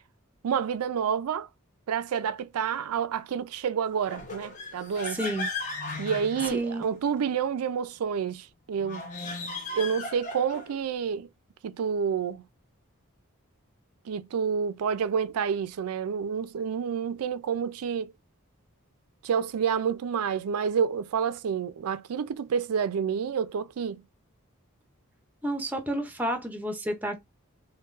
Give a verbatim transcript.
uma vida nova para se adaptar ao- àquilo que chegou agora, né? A doença. Sim, E aí, é sim. um turbilhão de emoções. Eu, eu não sei como que, que tu, que tu pode aguentar isso, né? Não, não, não tenho como te, te auxiliar muito mais, mas eu, eu falo assim, aquilo que tu precisar de mim, eu tô aqui. Não, só pelo fato de você estar